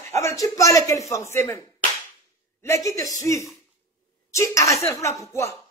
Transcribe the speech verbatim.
Alors, tu parles quel français même? Les qui te suivent. Tu arrêtes le là pourquoi?